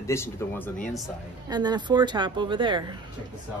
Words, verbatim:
in addition to the ones on the inside. And then a four top over there. Check this out.